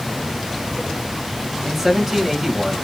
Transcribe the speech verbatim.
In seventeen eighty-one,